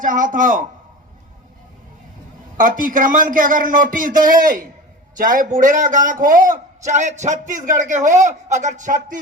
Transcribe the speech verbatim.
चाहत हो अतिक्रमण के अगर नोटिस दे, चाहे बुढ़ेरा गांव हो चाहे छत्तीसगढ़ के हो, अगर छत्तीस